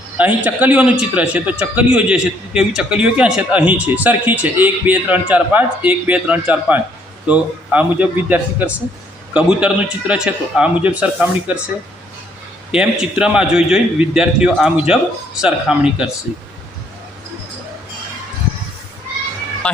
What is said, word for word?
અહીં ચકલીઓનું ચિત્ર છે તો ચકલીઓ જે છે તેવી ચકલીઓ ક્યાં છે? અહીં છે, સરખી છે, એક બે ત્રણ ચાર પાંચ, એક બે ત્રણ ચાર પાંચ. તો આ મુજબ વિદ્યાર્થી કરશે. કબૂતરનું ચિત્ર છે તો આ મુજબ સરખામણી કરશે. એમ ચિત્રમાં જોઈ જોઈ વિદ્યાર્થીઓ આ મુજબ સરખામણી કરશે.